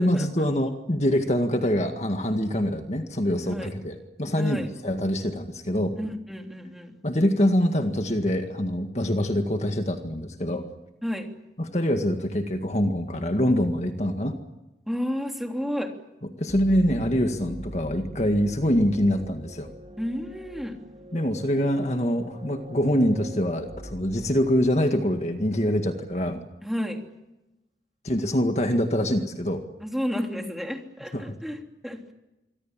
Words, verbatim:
まあ、ずっとあの、ディレクターの方が、あの、ハンディカメラでね、その様子を追っはい。かけて、まあ、さんにんではい。実際当たりしてたんですけど、うんうんうんまあ、ディレクターさんは多分途中で、あの、場所場所で交代してたと思うんですけど、うん。はい。まあ、ふたりはずっと結局香港からロンドンまで行ったのかな。ああ、すごい。で、それでね、有吉さんとかは一回すごい人気になったんですよ。うーん。でもそれが、あの、まあ、ご本人としては、その実力じゃないところで人気が出ちゃったから、ってはい。言ってその後大変だったらしいんですけど、あ、そうなんですね。